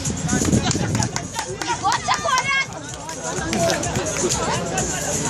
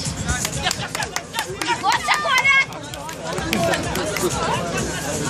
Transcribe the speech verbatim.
Força, Corinthians!